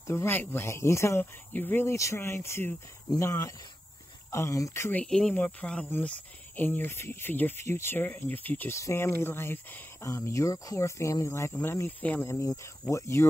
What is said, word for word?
the right way. You know, you're really trying to not um, create any more problems in your for your future and your future's family life, um, your core family life. And when I mean family, I mean what you're